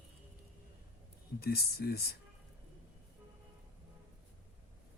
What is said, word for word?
This is